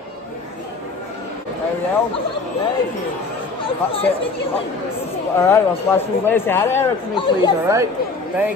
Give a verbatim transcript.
Ariel, thank you. Uh, say, uh, all right, well, splash me. Say hi to Eric for me, please. All right, thank you.